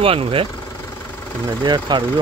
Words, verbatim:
વાનું છે તમને દેખાડું.